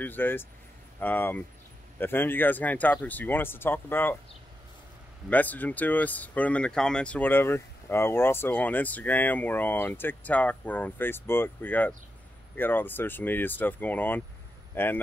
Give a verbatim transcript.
Tuesdays. Um, if any of you guys got any topics you want us to talk about, message them to us, put them in the comments or whatever. Uh, we're also on Instagram, we're on TikTok, we're on Facebook. We got we got all the social media stuff going on, and